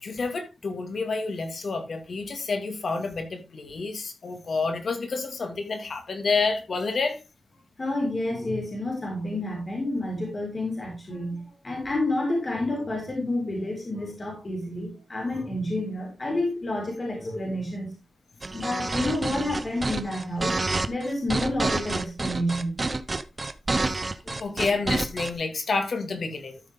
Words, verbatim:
You never told me why you left so abruptly. You just said you found a better place. Oh god, it was because of something that happened there, wasn't it? Oh, yes, yes, you know, something happened, multiple things actually. And I'm not the kind of person who believes in this stuff easily. I'm an engineer. I like logical explanations. But you know what happened in that house? There is no logical explanation. Okay, I'm listening. Like, start from the beginning.